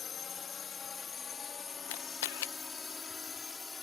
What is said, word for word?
(no speech)